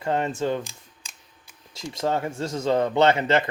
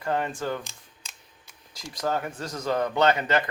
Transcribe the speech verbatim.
kinds of cheap sockets. This is a Black and Decker.